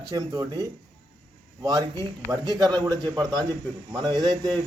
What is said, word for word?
లక్ష్యంతో వారికి వర్గీకరణ కూడా చేపడతా అని చెప్పారు. మనం ఏదైతే